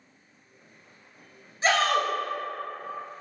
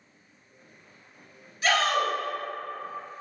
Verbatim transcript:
No!